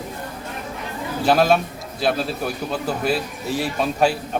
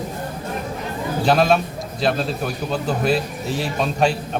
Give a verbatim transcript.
জানালাম যে আপনাদেরকে ঐক্যবদ্ধ হয়ে এই এই পন্থায়